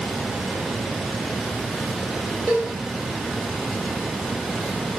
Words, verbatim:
(no speech)